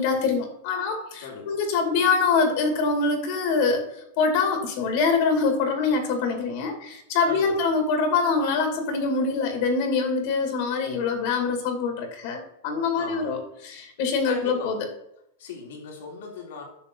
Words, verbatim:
இதா தெரியும். ஆனா, கொஞ்சம் சப்பியான இருக்கிறவங்களுக்கு போட்டா ஒல்லியா இருக்கிறவங்க போடுறப்ப நீங்க அக்செப்ட் பண்ணிக்கிறீங்க. சப்பியா இருக்கிறவங்க போடுறப்ப அத அவங்களால அக்செப்ட் பண்ணிக்க முடியல. இது என்ன நீ வந்துட்டு சொன்ன மாரி இவ்வளோ கிளாமரஸா போட்டுருக்க. அந்த மாரி ஒரு ஆமா. விஷயங்களுக்குள்ள கண்டிப்பா. போது. சி நீங்க சொன்னதுனா